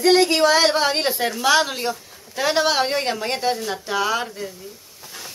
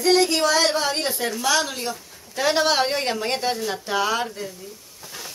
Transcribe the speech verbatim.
Se le digo a él, van a venir los hermanos, le digo, te van a venir hoy en la mañana, te vas en la tarde.